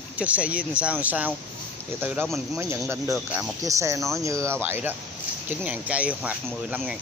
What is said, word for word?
chiếc xe zin làm sao làm sao. Thì từ đó mình mới nhận định được à, một chiếc xe nó như vậy đó, chín ngàn cây hoặc mười lăm ngàn